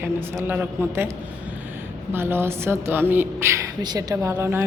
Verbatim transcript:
কেন আল্লাহর রহমতে ভালো আছো? তো আমি বিষয়টা ভালো নয়,